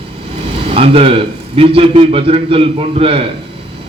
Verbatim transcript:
அந்த பிஜேபி, பஜ்ரங் தள் போன்ற